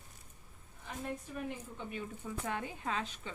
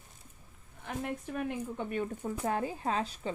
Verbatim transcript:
And next one ఇంకొక beautiful sari ash colour.